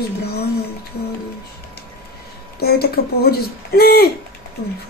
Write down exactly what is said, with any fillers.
Zbráňa, vytváriš. To je taká pohodiz... Ne!